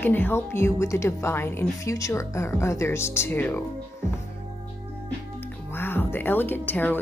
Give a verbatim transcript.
can help you with the divine in future or others too. Wow, the Elegant Tarot